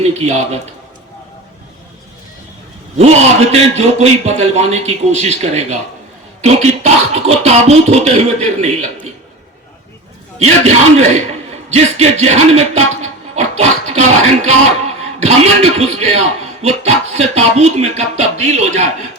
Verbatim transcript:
की आदत, वो आदतें जो कोई बदलवाने की कोशिश करेगा, क्योंकि तख्त को ताबूत होते हुए देर नहीं लगती। यह ध्यान रहे, जिसके जहन में तख्त और तख्त का अहंकार घमंड घुस गया, वो तख्त से ताबूत में कब तब्दील हो जाए